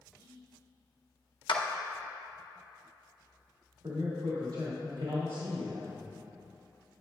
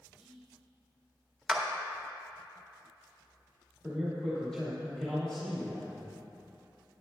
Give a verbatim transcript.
For your quick return, I can almost see you.